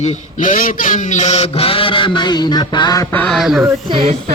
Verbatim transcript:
లోకంలో ఘోరమైన పాపాలు చేస్తా